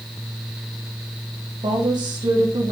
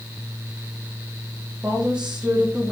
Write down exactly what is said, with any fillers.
Paulo stood at the